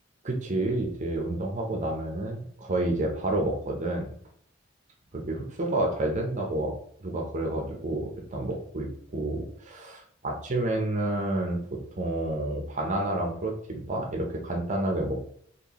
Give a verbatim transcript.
그치. 이제 운동하고 나면은 거의 이제 바로 먹거든. 그게 흡수가 잘 된다고 누가 그래가지고 일단 먹고 있고, 아침에는 보통 바나나랑 프로틴바 이렇게 간단하게 먹고